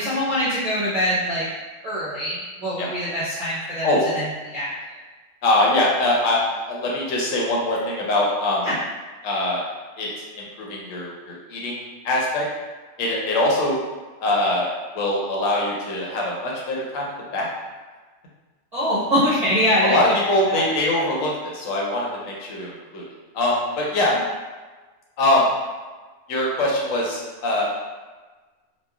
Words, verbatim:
If someone wanted to go to bed, like, early, what would Yeah. be the best time for them to Oh, then be active? uh, yeah, uh, uh, let me just say one more thing about, um, uh, it improving your your eating aspect. It it also, uh, will allow you to have a much better time in the bathroom. Oh, okay, yeah, A I lot of didn't know people, they that. they overlook this, so I wanted to make sure to include it. Um, but yeah, um, your question was, uh